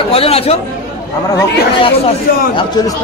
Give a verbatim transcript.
কজন আছো? আমরা ভক্ত একশো আশি।